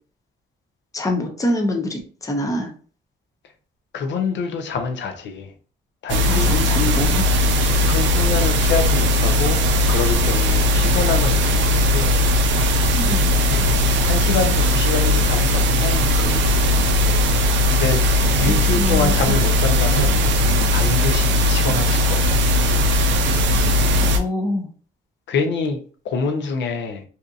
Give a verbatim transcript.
잠 못 자는 분들 있잖아. 그분들도 잠은 자지. 단지 그분들은 잠이 너무 깊은 숙면을 취하지 못하고 그러기 때문에 피곤함을 느끼는데 한 시간에서 두 시간이 잠이 너무 많고 근데 일주일 동안 잠을 못 잔다면 반드시 피곤하실 거예요. 오. 괜히 고문 중에